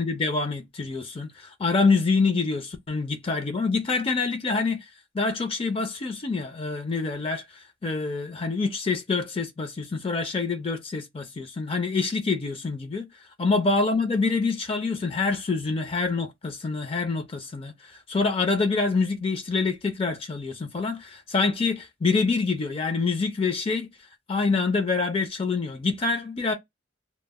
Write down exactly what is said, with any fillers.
de devam ettiriyorsun. Ara müziğini giriyorsun gitar gibi ama gitar genellikle hani daha çok şey basıyorsun ya e, ne derler e, hani üç ses dört ses basıyorsun sonra aşağı gidip dört ses basıyorsun hani eşlik ediyorsun gibi ama bağlamada birebir çalıyorsun her sözünü her noktasını her notasını sonra arada biraz müzik değiştirilerek tekrar çalıyorsun falan sanki birebir gidiyor yani müzik ve şey aynı anda beraber çalınıyor gitar biraz